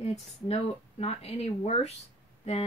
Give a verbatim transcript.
It's no not any worse than